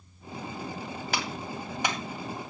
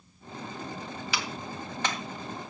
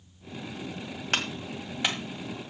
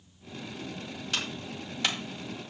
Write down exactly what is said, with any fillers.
(no speech)